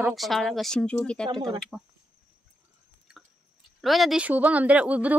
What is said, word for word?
ꯔꯣꯛ ꯁꯥꯔꯒ ꯁꯤꯡꯖꯨꯒꯤ ꯇꯥꯏꯞꯇ ꯇꯧꯕꯀꯣ ꯂꯣꯏꯅꯗꯤ ꯁꯨꯕ ꯉꯝꯗ꯭ꯔꯦ ꯎꯕꯗꯨ